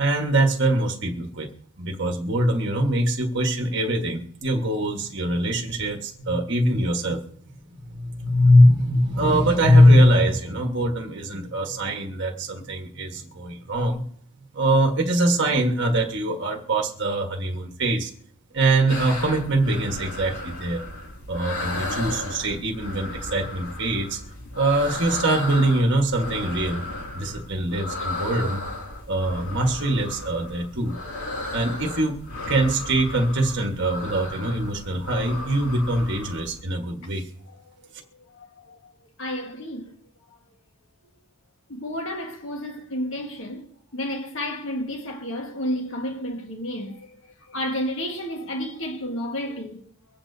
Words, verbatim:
And that's where most people quit because boredom, you know, makes you question everything, your goals, your relationships, uh, even yourself. Uh, but I have realized, you know, boredom isn't a sign that something is going wrong. Uh, it is a sign uh, that you are past the honeymoon phase, and uh, commitment begins exactly there. Uh, when you choose to stay even when excitement fades, uh, so you start building, you know, something real. Discipline lives in boredom. Uh, mastery lives uh, there too. And if you can stay consistent uh, without, you know, emotional high, you become dangerous in a good way. I agree. Boredom exposes intention. When excitement disappears, only commitment remains. Our generation is addicted to novelty.